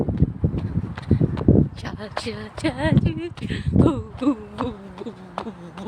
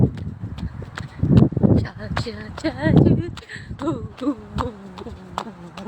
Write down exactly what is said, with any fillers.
cha cha cha cha ooh ooh ooh ooh.